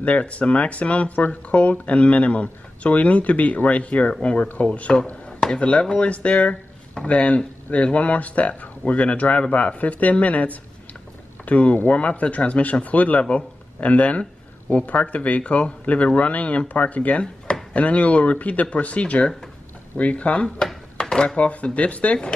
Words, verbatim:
That's the maximum for cold and minimum. So we need to be right here when we're cold. So if the level is there, then there's one more step. We're gonna drive about fifteen minutes to warm up the transmission fluid level, and then we'll park the vehicle, leave it running and park again, and then you will repeat the procedure where you come, wipe off the dipstick,